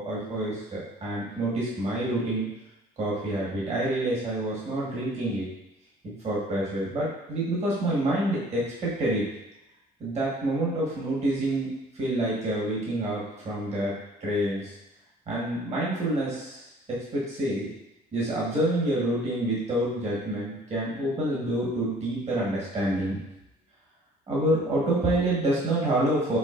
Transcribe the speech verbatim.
or first and noticed my routine coffee habit, I realized I was not drinking it, it for pleasure, but be- because my mind expected it. That moment of noticing feel like uh, waking up from the trance. And mindfulness experts say just observing your routine without judgment can open the door to deeper understanding. Our autopilot does not allow for